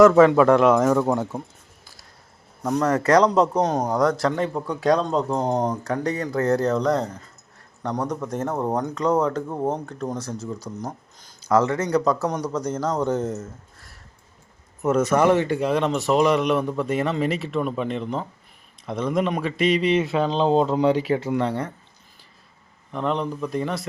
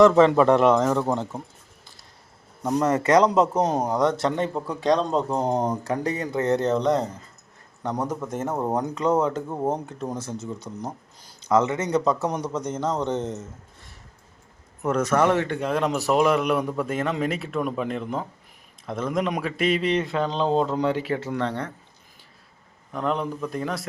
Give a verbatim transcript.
பயன்பாட்டாளர் அனைவருக்கும் வணக்கம். நம்ம கேளம்பாக்கம், அதாவது சென்னை பக்கம் கேளம்பாக்கம் கண்டிகைன்ற ஏரியாவில் நம்ம வந்து பார்த்திங்கன்னா ஒரு ஒன் கிலோ வாட்டுக்கு ஓம் கிட்டு ஒன்று செஞ்சு கொடுத்துருந்தோம். ஆல்ரெடி இங்கே பக்கம் வந்து பார்த்திங்கன்னா ஒரு ஒரு சாலை வீட்டுக்காக நம்ம சோலாரில் வந்து பார்த்திங்கன்னா மினி கிட்டு ஒன்று பண்ணியிருந்தோம். அதுலேருந்து நமக்கு டிவி ஃபேன்லாம் ஓடுற மாதிரி கேட்டிருந்தாங்க. அதனால் வந்து பார்த்திங்கன்னா